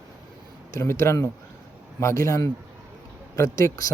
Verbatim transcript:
तर मित्रांनो, मागील प्रत्येक